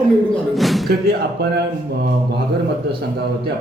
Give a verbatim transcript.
निवडून आलो. कधी आपण घागर मतदारसंघावरती